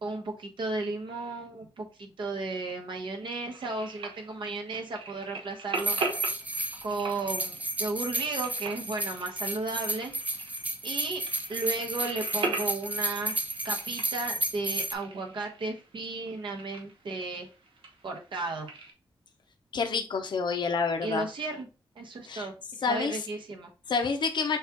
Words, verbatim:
con un poquito de limón, un poquito de mayonesa, o si no tengo mayonesa puedo reemplazarlo con yogur griego, que es bueno, más saludable. Y luego le pongo una capita de aguacate finamente cortado. Qué rico se oye, la verdad. Y lo cierro, eso es todo. ¿Sabéis, riquísimo. ¿Sabéis de qué manera?